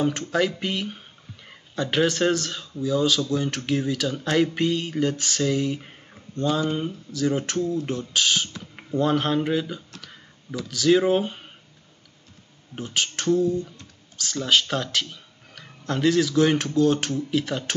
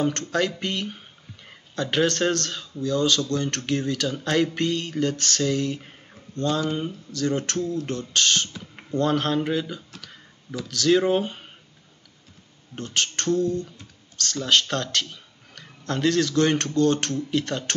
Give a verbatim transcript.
To I P addresses, we are also going to give it an I P, let's say one oh two dot one hundred dot zero dot two slash thirty, and this is going to go to ether two.